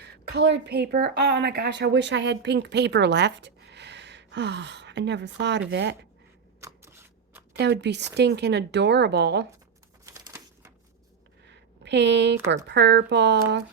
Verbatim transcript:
Colored paper. Oh my gosh, I wish I had pink paper left. Oh, I never thought of it. That would be stinking adorable. Pink or purple.